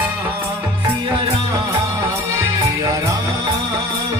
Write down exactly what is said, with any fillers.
Siya Ram Siya Ram